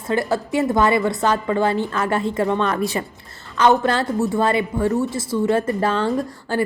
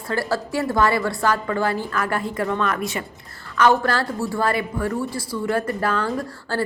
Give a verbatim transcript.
સ્થળે અત્યંત ભારે વરસાદ પડવાની આગાહી કરવામાં આવી છે। આ ઉપરાંત બુધવારે ભરૂચ, સુરત, ડાંગ અને